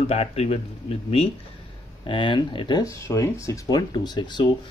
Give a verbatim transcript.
battery with with me, and it is showing six point two six. So